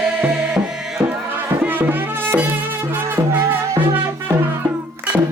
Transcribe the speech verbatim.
(no speech)